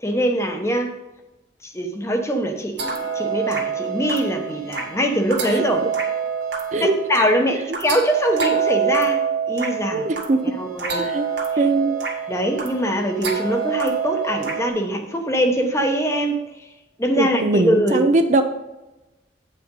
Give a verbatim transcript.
Thế nên là nhá, nói chung là chị chị mới bảo chị nghi là vì là ngay từ lúc đấy rồi anh Đào là mẹ chị kéo trước sau gì cũng xảy ra y rằng đấy. Nhưng mà bởi vì chúng nó cứ hay post ảnh gia đình hạnh phúc lên trên Face ấy em, đâm ra là nhiều người chẳng biết đâu.